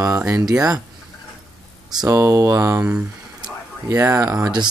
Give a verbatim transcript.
Uh, and yeah, so um, yeah, uh, just